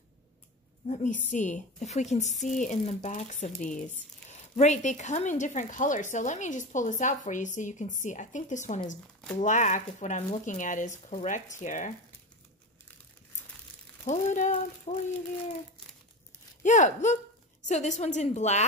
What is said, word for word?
Let me see if we can see in the backs of these. Right, they come in different colors. So let me just pull this out for you so you can see. I think this one is black, if what I'm looking at is correct here. Pull it out for you here. Yeah, look. So this one's in black.